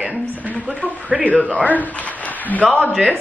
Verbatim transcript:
And like, look how pretty those are. Gorgeous.